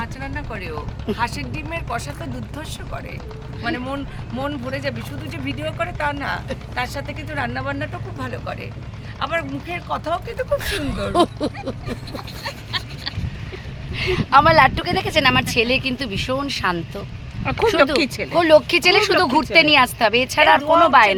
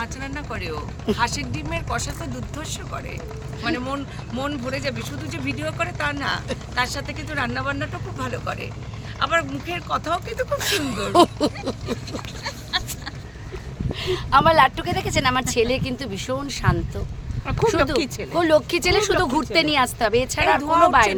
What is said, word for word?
মাছ রান্না করেও হাঁসের ডিমের কষাতে দুর্ধর্ষ করে, মানে মন মন ভরে যাবে। শুধু যে ভিডিও করে তা না, তার সাথে কিন্তু রান্না বান্নাটা খুব ভালো করে, আবার মুখের কথাও কিন্তু খুব সুন্দর। আমার লাট্টুকে দেখেছেন, আমার ছেলে কিন্তু ভীষণ শান্ত, খুব লক্ষ্মী ছেলে, খুব লক্ষ্মী ছেলে, শুধু ঘুরতে নিয়ে আসতে হবে, এছাড়া আর কোনো বাইরে